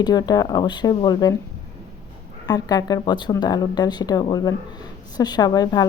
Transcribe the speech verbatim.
ভিডিওটা অবশ্যই বলবেন আর কার কার পছন্দ আলুর ডাল সেটাও বলবেন। সো সবাই ভালো